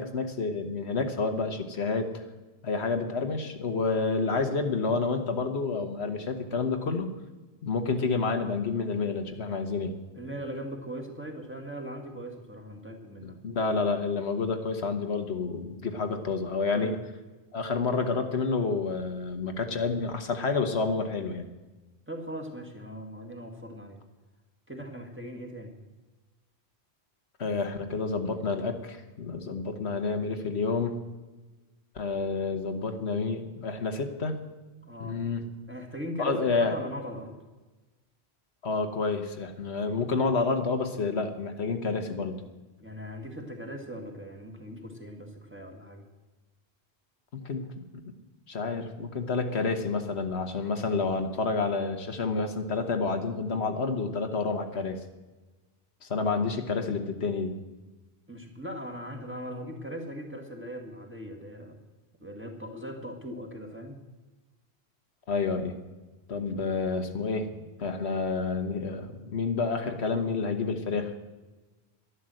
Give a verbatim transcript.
سناكس من هناك، سواء بقى شيبسيهات، اي حاجه بتقرمش، واللي عايز لب اللي هو انا وانت برضو، او مقرمشات الكلام ده كله، ممكن تيجي معانا بقى نجيب من المقلة نشوف احنا عايزين ايه. المية اللي جنبك كويسة طيب؟ عشان المية اللي عندي كويسة بصراحة، أنا متأكد منها. لا لا لا، اللي موجوده كويس عندي برضو، تجيب حاجه طازه او يعني. اخر مره جربت منه آه، ما كانتش قد احسن حاجه، بس هو عموما حلو يعني. طيب خلاص ماشي، اه عندنا وفرنا عليه. كده احنا محتاجين ايه تاني؟ آه، احنا كده ظبطنا الاكل، ظبطنا هنعمل ايه في اليوم. آه، ظبطنا ايه، احنا ستة. اه مم. احنا محتاجين خلاص كراسي وبتاع ولا نقعد يعني. على الأرض؟ اه كويس، احنا ممكن نقعد على الارض اه، بس لا محتاجين كراسي برضو. يعني هنجيب ست كراسي ولا ك- يعني ممكن نجيب كرسيين بس كفاية ولا حاجة؟ ممكن. مش عارف، ممكن ثلاث كراسي مثلا، عشان مثلا لو هنتفرج على الشاشة مثلا ثلاثة يبقوا قاعدين قدام على الأرض وثلاثة وراهم على الكراسي. بس أنا ما عنديش الكراسي اللي بتتاني دي. مش لا، انا عندي، انا لو هجيب كراسي هجيب كراسي اللي هي العادية، اللي هي اللي هي الط- زي الطقطوقة كده، فاهم؟ أيوه أيوه. طب آه، اسمه إيه؟ إحنا آه، مين بقى آخر كلام، مين اللي هيجيب الفراخ؟